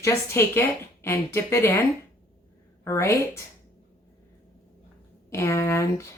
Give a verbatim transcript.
just take it and dip it in, all right? And